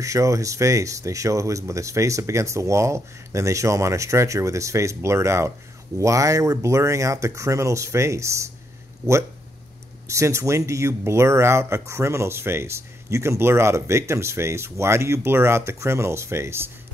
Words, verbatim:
show his face. They show him with his face up against the wall, then they show him on a stretcher with his face blurred out. Why are we blurring out the criminal's face? What? Since when do you blur out a criminal's face? You can blur out a victim's face. Why do you blur out the criminal's face?